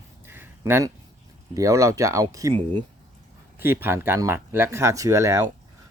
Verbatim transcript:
นั้นเดี๋ยวเราจะเอาขี้หมูที่ผ่านการหมักและฆ่าเชื้อแล้ว